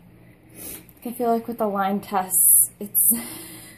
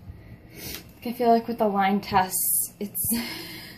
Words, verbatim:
I feel like with the line tests, it's